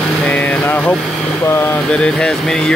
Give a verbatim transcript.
and I hope uh, that it has many years